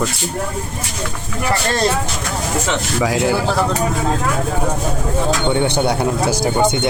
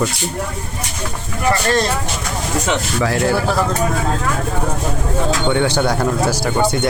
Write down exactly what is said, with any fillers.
করছি বাইরের পরিবেশটা দেখানোর চেষ্টা করছি যে